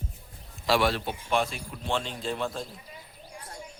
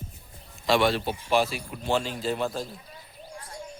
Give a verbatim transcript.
આ બાજુ પપ્પા છે. ગુડ મોર્નિંગ, જય માતાજી.